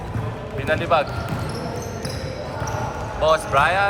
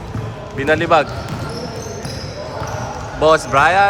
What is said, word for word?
Binalibag. Boss Brian.